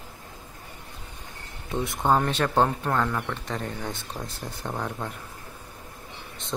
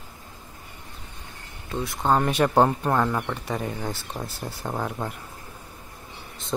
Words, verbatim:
तो उसको हमेशा पंप मारना पड़ता रहेगा इसको ऐसा ऐसा बार बार।